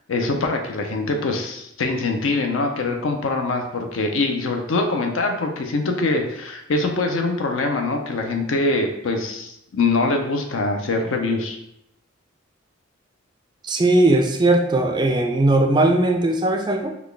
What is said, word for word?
Eso para que la gente pues se incentive, ¿no? A querer comprar más porque, y, y sobre todo comentar, porque siento que eso puede ser un problema, ¿no? Que la gente pues no le gusta hacer reviews. Sí, es cierto. Eh, normalmente, ¿sabes algo?